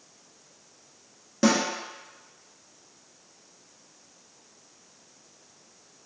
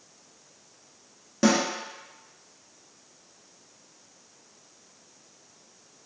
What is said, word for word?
(no speech)